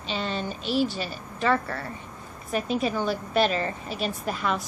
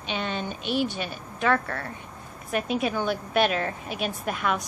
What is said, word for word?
and age it darker, because I think it'll look better against the house